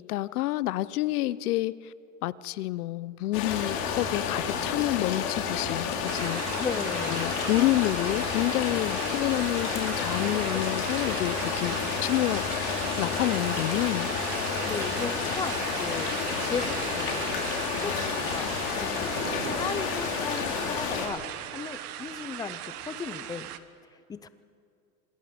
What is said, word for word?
있다가 나중에 이제 마치 뭐 물이 컵에 가득 차면 넘치듯이 이제 네. 그 졸음으로 굉장히 막 피곤하면서 잠이 오면서 이제 그렇게 신호가 나타나는군요. 네. 이게 참 그 제가 그 호수가 이렇게 쌓이고 쌓이고 쌓다가 한번 한순간에 이렇게 터지는데 이 터